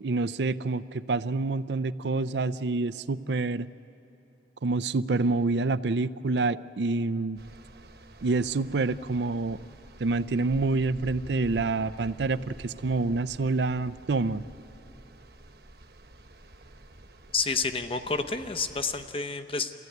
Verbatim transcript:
y no sé, como que pasan un montón de cosas y es súper, como súper movida la película y, y es súper como te mantiene muy enfrente de la pantalla porque es como una sola toma. Sí, sin ningún corte, es bastante impresionante.